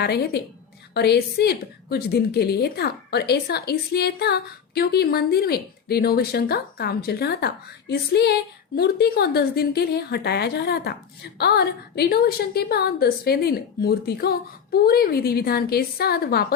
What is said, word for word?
रहे थे और ये सिर्फ कुछ दिन के लिए था और ऐसा इसलिए था क्योंकि मंदिर में रिनोवेशन का काम चल रहा था, इसलिए मूर्ति को दस दिन के लिए हटाया जा रहा था और रिनोवेशन के बाद दसवें दिन मूर्ति को पूरे विधि विधान के साथ वापस